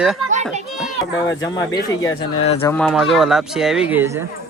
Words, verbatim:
આપણે હવે જમવા બેસી ગયા છે ને જમવામાં જો લાપસી આવી ગઈ છે.